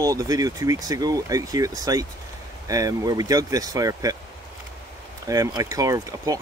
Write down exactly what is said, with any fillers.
The video two weeks ago out here at the site um, where we dug this fire pit. Um, I carved a pot